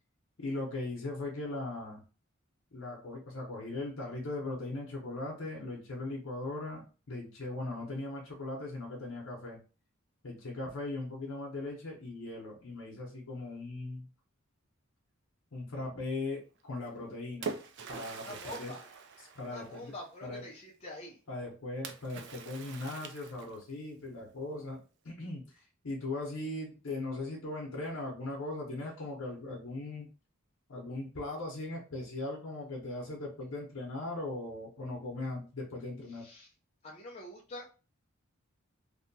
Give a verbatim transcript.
Y lo que hice fue que la, la cogí, o sea, cogí el tarrito de proteína en chocolate, lo eché a la licuadora, le eché, bueno, no tenía más chocolate, sino que tenía café. Le eché café y un poquito más de leche y hielo. Y me hice así como un, un frappé con la proteína. Para Una después, de- bomba, para una después, de- bomba fue lo que te para, hiciste ahí. para después, para después del gimnasio, sabrosito y la cosa. Y tú así, te- no sé si tú entrenas alguna cosa, tienes como que al- algún, algún plato así en especial como que te haces después de entrenar o, o no comes an- después de entrenar. A mí no me gusta